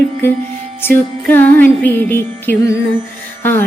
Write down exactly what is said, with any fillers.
ചുക്കാൻ പിടിക്കുന്ന